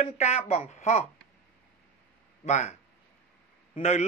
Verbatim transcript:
เป็นการบ่งฮอบ่าnơi